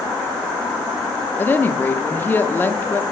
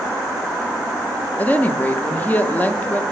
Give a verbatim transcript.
At any rate, when he at length went